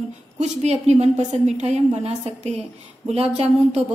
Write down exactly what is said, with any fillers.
कुछ भी अपनी मनपसंद मिठाई हम बना सकते हैं। गुलाब जामुन तो